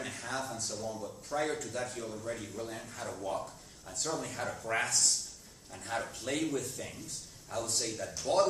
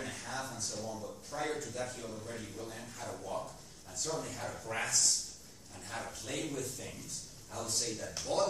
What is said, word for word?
and a half and so on, but prior to that he already learned how to walk and certainly how to grasp and how to play with things. I would say that bodily